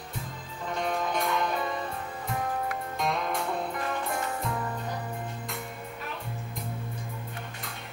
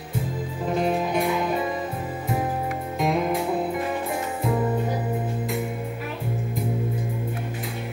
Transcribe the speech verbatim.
(no speech)